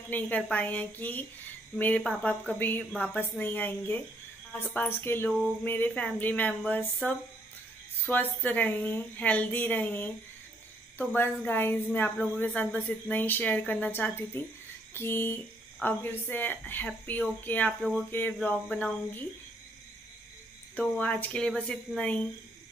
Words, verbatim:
नहीं कर पाए हैं कि मेरे पापा अब कभी वापस नहीं आएंगे। आसपास के लोग, मेरे फैमिली मेम्बर्स सब स्वस्थ रहें, हेल्दी रहें। तो बस गाइस, मैं आप लोगों के साथ बस इतना ही शेयर करना चाहती थी कि अब फिर से हैप्पी होके आप लोगों के व्लॉग बनाऊंगी। तो आज के लिए बस इतना ही।